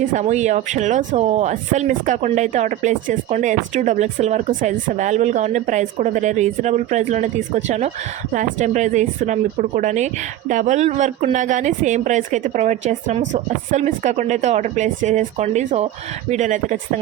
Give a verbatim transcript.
చేసాము ఈ ఆప్షన్లో. సో అస్సలు మిస్ కాకుండా అయితే ఆర్డర్ ప్లేస్ చేసుకోండి. ఎస్ టూ డబుల్ ఎక్స్ఎల్ వరకు సైజెస్ అవైలబుల్గా ఉన్నాయి. ప్రైస్ కూడా వెరీ రీజనబుల్ ప్రైస్లోనే తీసుకొచ్చాను. లాస్ట్ టైం ప్రైస్ ఇస్తున్నాం, ఇప్పుడు కూడా డబల్ వర్క్ ఉన్నా కానీ సేమ్ ప్రైస్కి అయితే ప్రొవైడ్ చేస్తున్నాము. సో అస్సలు మిస్ కాకుండా అయితే ఆర్డర్ ప్లేస్ చేసేసుకోండి. సో వీడియోని అయితే ఖచ్చితంగా